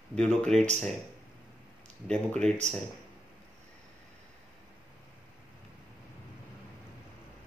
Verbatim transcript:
Bureaucrats हैं, Democrats हैं।